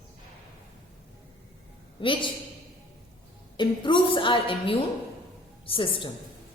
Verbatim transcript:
which improves our immune system.